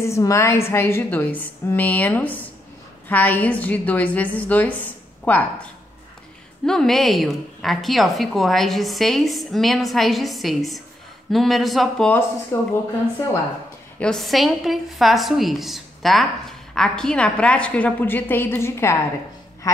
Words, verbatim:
vezes mais raiz de dois, menos raiz de dois vezes dois, quatro. No meio, aqui, ó, ficou raiz de seis menos raiz de seis. Números opostos que eu vou cancelar. Eu sempre faço isso, tá? Aqui na prática eu já podia ter ido de cara.